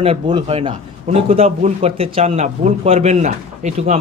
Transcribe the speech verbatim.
ভুল হয় না, উনি কোথাও ভুল করতে চান না, ভুল করবেন না, এইটুকু